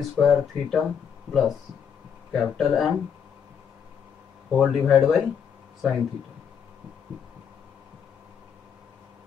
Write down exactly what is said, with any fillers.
Square theta plus capital M whole divide by sine theta.